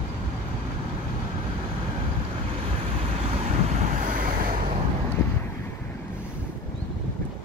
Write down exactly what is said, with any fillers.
(no speech)